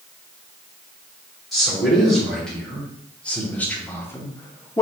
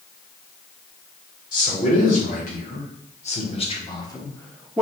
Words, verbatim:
"So it is, my dear," said Mister Boffin.